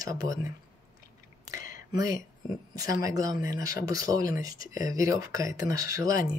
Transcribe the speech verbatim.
свободны. Мы, самое главное, наша обусловленность, веревка — это наше желание.